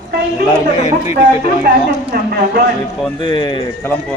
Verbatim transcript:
எல்லாருமே entry ticket வாங்கிட்டோம். இப்போ வந்து கிளம்ப